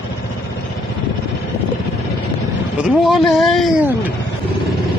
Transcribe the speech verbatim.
With one hand.